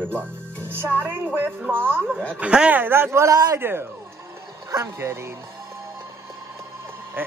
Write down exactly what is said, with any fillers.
Good luck. Chatting with mom? Hey, that's what I do. I'm kidding.